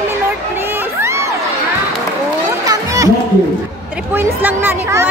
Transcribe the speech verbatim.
Lord, please. Oh, three points lang na ni Kuya.